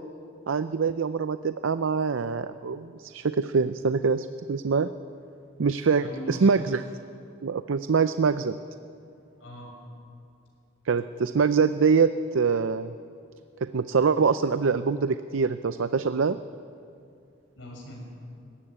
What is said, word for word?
عندي بادية عمرها ما تبقى معاه، بس مش فاكر فين، استنى كده افتكر اسمها، مش فاكر اسمها جزت، كانت اسمها اسمها جزت، اه كانت اسمها جزت ديت آه، كانت متسربة أصلا قبل الألبوم ده بكتير، أنت ما سمعتهاش قبلها؟ لا ما سمعتها.